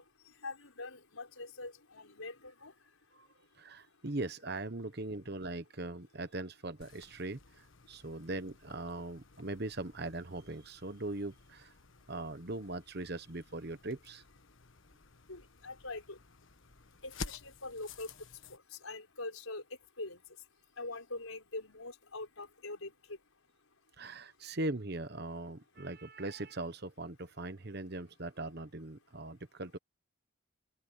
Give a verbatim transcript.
Have you done much research on where to go? Yes, I am looking into like um, Athens for the history. So then um, maybe some island hopping. So do you uh, do much research before your trips? Hmm, I try to, especially for local food spots and cultural experiences. I want to make the most out of every trip. Same here. Um, like a place, it's also fun to find hidden gems that are not in uh, difficult to.